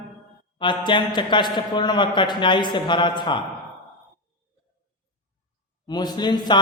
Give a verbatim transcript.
अत्यंत कष्टपूर्ण व कठिनाई से भरा था। मुस्लिम